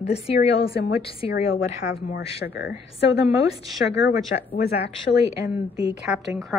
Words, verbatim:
the cereals and which cereal would have more sugar. So the most sugar, which was actually in the Captain Crunch